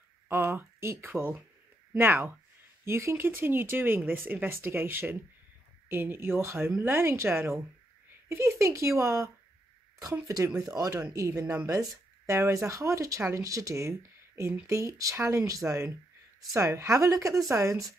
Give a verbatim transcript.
are equal. Now, you can continue doing this investigation in your home learning journal. If you think you are confident with odd or even numbers, there is a harder challenge to do in the challenge zone. So have a look at the zones